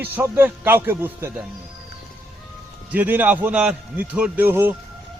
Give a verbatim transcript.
শব্দে কাউকে বুঝতে দেননি। যেদিন আপনার নিথর দেহ